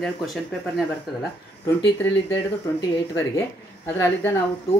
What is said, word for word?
question ಪೇಪರ್ನೇ ಬರ್ತದಲ್ಲ twenty ತ್ರೀಲಿದ್ದ ಹಿಡಿದು twenty ಏಯ್ಟ್ವರೆಗೆ ಅದರಲ್ಲಿದ್ದ ನಾವು ಟೂ